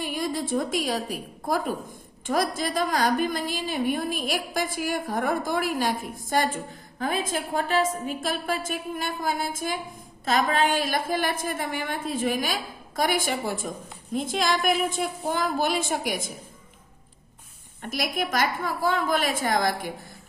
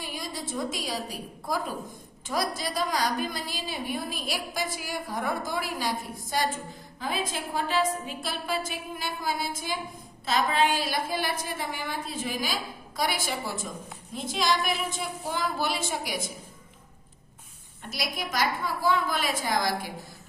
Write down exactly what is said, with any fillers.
યુદ્ધ જોતી હતી. ખોટું. જોત જોતામાં અભિમન્યુને વ્યૂહની એક પછી એક હરોળ તોડી નાખી. સાચું. હવે છે ખોટા વિકલ્પ ચેકી નાખવાના છે. તો આપણા એ લખેલા છે, તમે એમાંથી જોઈને કરી શકો છો. નીચે આપેલું છે કોણ બોલી શકે છે, એટલે કે પાઠમાં કોણ બોલે છે આ વાક્ય.